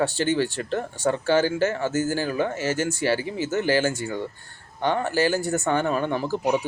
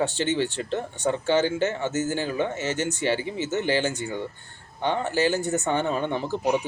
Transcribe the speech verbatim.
Custody വെച്ചിട്ട് സർക്കാരിൻ്റെ അധീനതയിലുള്ള agency ആയിരിക്കും ഇത് ലേലം ചെയ്യുന്നത്. ആ ലേലം ചെയ്ത സാധനമാണ് നമുക്ക് പുറത്ത്